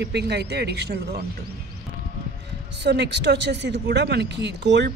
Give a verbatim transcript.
Shipping అయితే అడిషనల్గా ఉంటుంది. సో నెక్స్ట్ వచ్చేసి ఇది కూడా మనకి గోల్డ్